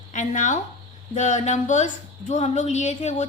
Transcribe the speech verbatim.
and now the numbers जो हम लोग लिए थे वो